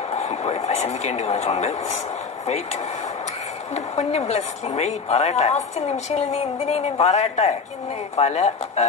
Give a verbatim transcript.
വിഷമിക്കേണ്ടി വന്നിട്ടുണ്ട്. Wait wait പറയട്ടെ പറയട്ടെ പല